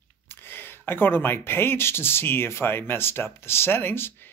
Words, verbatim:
I go to my page to see if I messed up the settings,